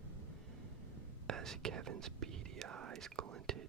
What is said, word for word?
as Kevin's beady eyes glinted